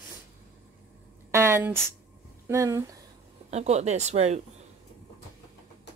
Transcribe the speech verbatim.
And then I've got this rope.